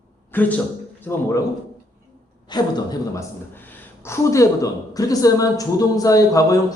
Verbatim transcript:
그렇죠. 세 번 뭐라고? have done, have done 맞습니다. could have done. 그렇게 써야만 조동사의 과거형